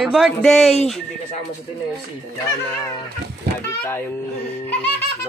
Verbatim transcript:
Happy birthday! Hindi kasama sa Tennessee. Kaya na lagi tayong